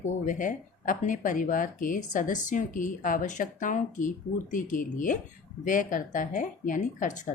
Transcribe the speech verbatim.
को वह अपने परिवार के सदस्यों की आवश्यकताओं की पूर्ति के लिए व्यय करता है यानी खर्च करता है।